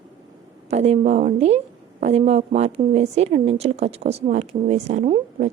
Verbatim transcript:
పదింబావు అండి, పదింబావుకు మార్కింగ్ వేసి రెండు ఇంచులు ఖర్చు కోసం మార్కింగ్ వేశాను.